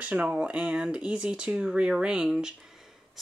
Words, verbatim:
functional and easy to rearrange.